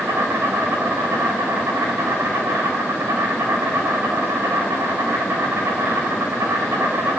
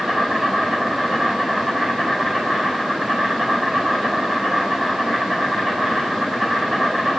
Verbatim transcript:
(no speech)